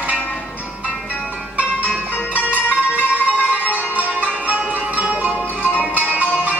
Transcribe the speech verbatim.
(no speech)